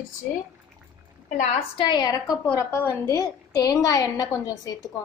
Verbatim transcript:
இப்போ லாஸ்ட்டாக இறக்க போகிறப்ப வந்து தேங்காய் எண்ணெய் கொஞ்சம் சேர்த்துக்கோங்க.